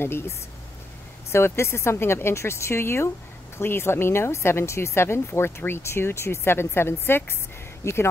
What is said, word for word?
So if this is something of interest to you, please let me know, seven two seven, four three two, two seven seven six. You can